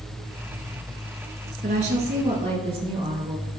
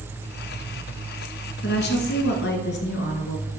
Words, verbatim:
Then I shall see what light this new honor will